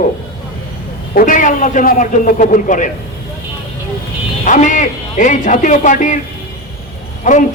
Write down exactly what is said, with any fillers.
ওটাই আল্লাহ যেন আমার জন্য কবুল করেন। আমি এই জাতীয় পার্টির